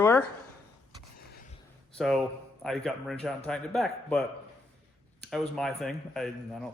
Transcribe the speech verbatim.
everywhere. So I got them wrench out and tightened it back, but that was my thing. I, I don't